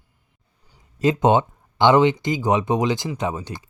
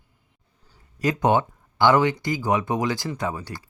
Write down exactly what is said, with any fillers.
এরপর আরও একটি গল্প বলেছেন প্রাবন্ধিক।